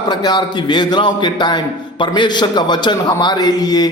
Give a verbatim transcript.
प्रकार की वेदनाओं के टाइम परमेश्वर का वचन हमारे लिए